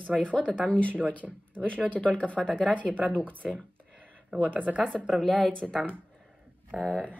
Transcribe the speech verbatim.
свои фото там не шлете. Вы шлете только фотографии продукции. Вот, а заказ отправляете там э,